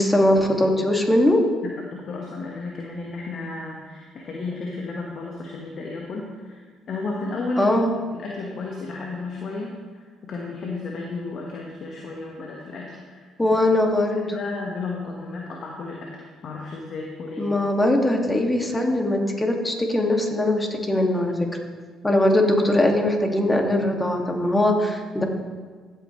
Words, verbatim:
لسه ما فطمتيهوش منه؟ لأ الدكتور أصلًا قال لنا كمان إن إحنا محتاجين نخِف اللبن خالص عشان يبدأ ياكل. هو في الأول كان آه. بياكل الأكل كويس إلى حدٍ ما شوية، وكان بيحب الزبادي وأكل فيها شوية وبدأ في الأكل، وأنا بس بعد برضه. كده بلا مقدمات قطع كل الأكل، ما أعرفش إزاي وليه. ما برضه هتلاقيه بيسنِّن، ما أنتِ كده بتشتكي من نفس اللي أنا باشتكي منه على فكرة، وأنا برضه الدكتور قال لي محتاجين نقلل الرضاعة، طب ما هو ده